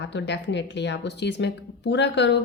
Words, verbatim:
तो डेफिनेटली आप उस चीज़ में पूरा करो